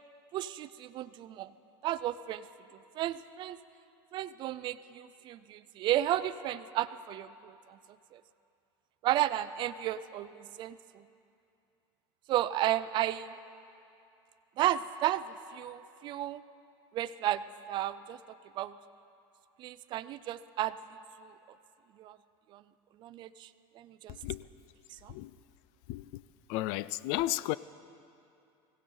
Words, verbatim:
push you to even do more. That's what friends to do. Friends, friends, friends don't make you feel guilty. A healthy friend is happy for your growth and success, rather than envious or resentful. So um, I that's that's the few few red flags that I'll just talk about. Please, can you just add little of your your knowledge? Let me just take some. All right, that's quite